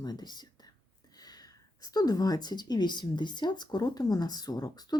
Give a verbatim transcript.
сто двадцять і вісімдесят скоротимо на сорок. сто